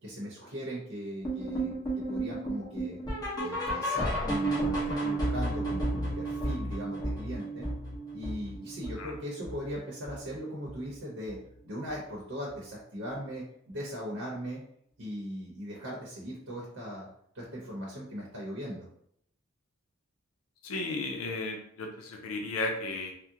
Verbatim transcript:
que se me sugieren que, que, que podrían como que eh, calzar con lo que estoy buscando como perfil, digamos, de cliente. Y, y sí, yo creo que eso podría empezar a hacerlo, como tú dices, de, de una vez por todas, desactivarme, desabonarme y, y dejar de seguir toda esta, toda esta información que me está lloviendo. Sí, eh, yo te sugeriría que